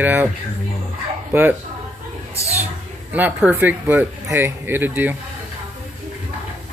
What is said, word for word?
out, but it's not perfect, but hey, it'll do.